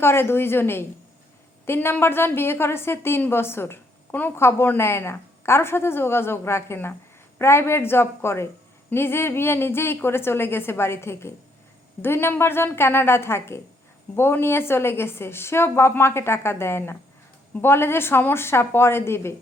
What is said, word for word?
করে দুইজনেই। তিন নম্বর জন বিয়ে করেছে তিন বছর, কোনো খবর নেয় না, কারোর সাথে যোগাযোগ রাখে না, প্রাইভেট জব করে, নিজের বিয়ে নিজেই করে চলে গেছে বাড়ি থেকে। দুই নম্বর জন কানাডা থাকে, বউ নিয়ে চলে গেছে, সেও বাপ মাকে টাকা দেয় না, বলে যে সমস্যা পরে দিবে।